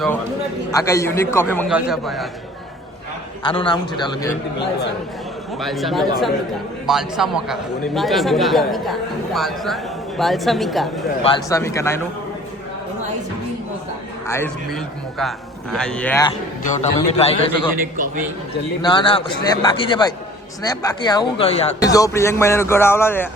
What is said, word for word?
તો આ કઈ યુનિક કોફી મંગાવ છે ભાઈ આજ આનું નામ છે ચાલો કે બાલ્સામિકા બાલ્સામિકા બાલ્સામિકા નાઈનું આઈસ મિલ્ક મોકા આ યા જો તમે બી ટ્રાય કરી શકો યુનિક કોફી જલ્દી ના ના સ્નેપ બાકી છે ભાઈ સ્નેપ બાકી આવું ગયો યાર જો પ્રિયંક ભાઈ નો ઘર આવલા છે